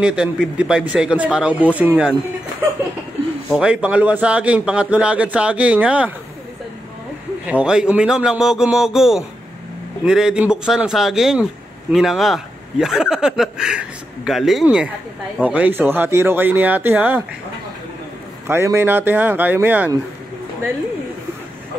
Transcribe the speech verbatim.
ten fifty-five seconds para ubusin yan. Okay, pangalawang saging, pangatlo na agad saging, ha? Okay, uminom ng mogo-mogo. Niready buksan ng saging. Ninanga. Yan. Galing eh. Okay, so hati raw kayo ni ate, ha? Kaya mo yan ate, ha? Kaya mo yan. Dali.